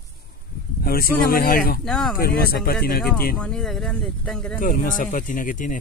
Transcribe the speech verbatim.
A ver si vos ves algo. No, qué hermosa pátina que tiene. Moneda grande, tan grande. Qué hermosa pátina que tiene.